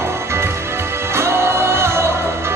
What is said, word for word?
(no speech)